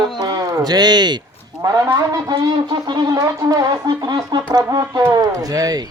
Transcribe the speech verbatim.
జై మరణాన్ని జయించి తిరిగి లేచిన యేసు క్రీస్తు ప్రభువుకే జై.